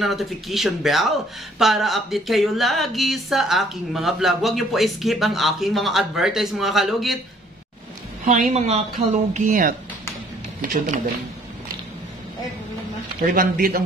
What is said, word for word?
na notification bell para update kayo lagi sa aking mga vlog. Huwag niyo po skip ang aking mga advertise, mga kalugit. Hi mga kalugit. Ito na magaling. Ay, bandit ang